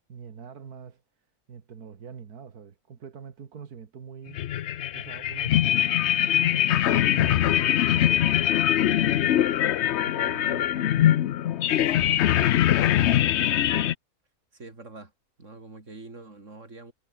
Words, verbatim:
ni en armas, ni en tecnología, ni nada. O sea, es completamente un conocimiento muy... O sea, una... Sí, es verdad, ¿no? Como que ahí no, no habría